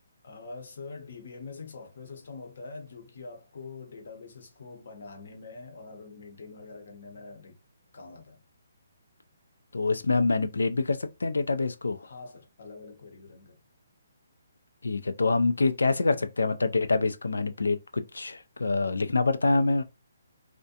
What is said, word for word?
आ, sir DBMS एक software system होता है जो कि आपको डेटाबेसेस को बनाने में और मेंटेन वगैरह करने में लाइक काम आता है। तो इसमें हम मैनिपुलेट भी कर सकते हैं डेटाबेस को। हाँ सर, अलग अलग क्वेरी भी रन कर। ठीक है, तो हम कि कैसे कर सकते हैं, मतलब डेटाबेस को मैनिपुलेट कुछ अ, लिखना पड़ता है हमें।